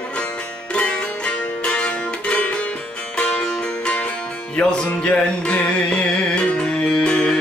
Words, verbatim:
Yazın geldi